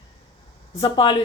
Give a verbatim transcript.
запалюють